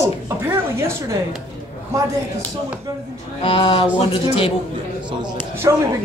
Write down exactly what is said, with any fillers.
Oh, apparently yesterday, my deck is so much better than Trey's. Uh, we'll under the table. Show me.